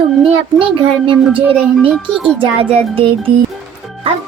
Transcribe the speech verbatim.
तुमने अपने घर में मुझे रहने की इजाज़त दे दी। अब